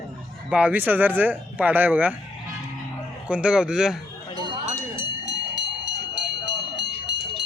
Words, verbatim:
बावीस हजारचं पाडा आहे बघा. कोणतं गाव तुझं?